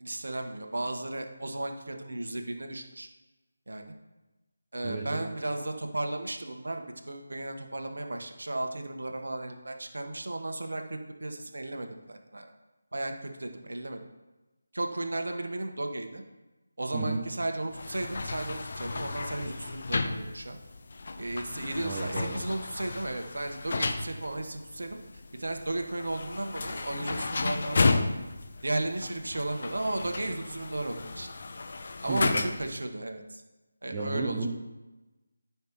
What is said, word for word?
listelenmiyor. Bazıları o zamanki fiyatının yüzde birine düşmüş. Yani e, Evet, ben evet. biraz da toparlamıştı bunlar. Bitcoin yeniden toparlamaya başlamış. altı yedi bin dolara falan elimden çıkarmıştım. Ondan sonra ben kripto piyasasını ellemedim de. Yani bayağı kötü dedim, ellemedim. Ki o coinlerden biri benim Doge'ydi. O Hı hı. zamanki sadece onu tutsaydım, sadece onu tutsaydım. Ondan sonra yüzde şu an. E, yedi yüz Vay seksen be. dokuzunu tutsaydım, evet. Sadece Doge'yi tutsaydım, onu hissi tutsaydım. Bir tanesi Dogecoin olduğundan dolayı o yüzde yüz diğerlerinin hiçbir bir şey olamadı ama o Doge yüzde yüz dolar oldu işte. Ama kaçıyordu, evet. Evet, Ya öyle bunu, olacak. bunu